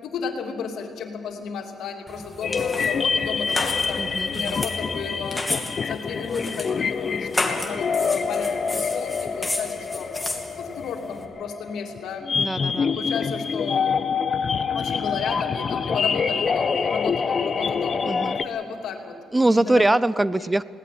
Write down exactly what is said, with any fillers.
Ну, куда-то выбраться, чем-то позаниматься, да, не просто дома работать, дома работать, там, у меня работа была за две минуты ходить, потому что маленький поселок, и получается, что ну, в курортном просто месте, да, Да, да, да. и получается, что очень было рядом, и там либо работали, либо работали, либо работали дома. Мгм. Как-то вот так вот. Ну, зато рядом как бы тебе